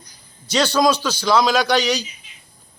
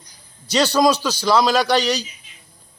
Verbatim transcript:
যে সমস্ত স্লাম এলাকায় এই